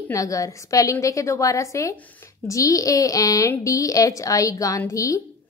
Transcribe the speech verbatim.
नगर। Spelling देखें दोबारा से, जी A N D H I Gandhi